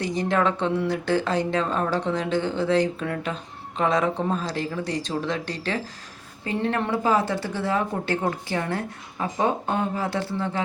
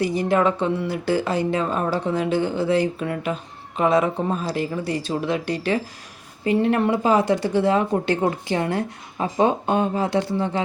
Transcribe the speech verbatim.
തീയിൻ്റെ അവിടെയൊക്കെ ഒന്ന് നിന്നിട്ട് അതിൻ്റെ അവിടെയൊക്കെ ഒന്നുണ്ട് ഇതായിരിക്കണം കേട്ടോ, കളറൊക്കെ മാറിയിരിക്കണം തീച്ചൂട് തട്ടിയിട്ട്. പിന്നെ നമ്മൾ പാത്രത്തേക്ക് ഇതാ കൊട്ടി കൊടുക്കുകയാണ്. അപ്പോൾ പാത്രത്തിൽ നിന്നൊക്കെ